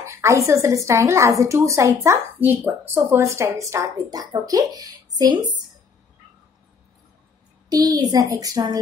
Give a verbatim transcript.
Isosceles triangle as the two sides are equal. So first I will start with that. Okay. Since T is an external